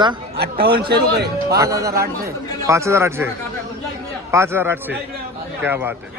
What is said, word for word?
अठ्ठावनशे रुपये, पाच हजार आठशे पाच हजार आठशे पाच हजार आठशे क्या बात है.